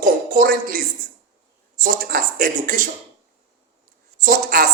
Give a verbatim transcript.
concurrent list, such as education, such as